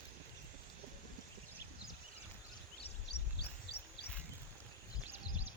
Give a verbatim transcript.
(no speech)